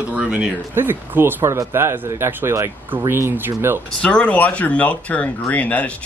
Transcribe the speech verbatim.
the room in here. I think the coolest part about that is that it actually like greens your milk. Sir would watch your milk turn green. That is